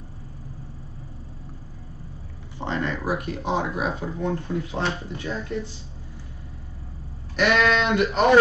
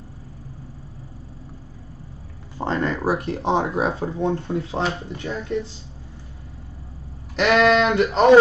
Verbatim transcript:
Finite rookie autograph out of one twenty-five for the Jackets. And, oh,